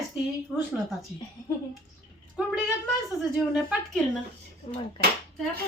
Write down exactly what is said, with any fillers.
ती उष्णताची कोंबडी घेत माणसाचं जीवन आहे पटकेल ना मग काय